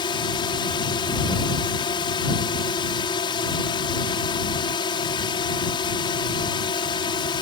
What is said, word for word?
(no speech)